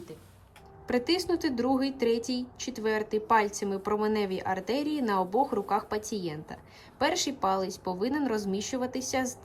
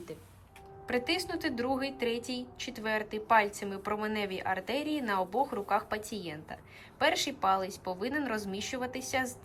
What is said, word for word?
Притиснути другий, третій, четвертий пальцями променеві артерії на обох руках пацієнта. Перший палець повинен розміщуватися з